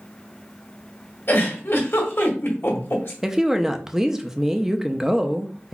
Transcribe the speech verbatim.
I know. If you are not pleased with me, you can go.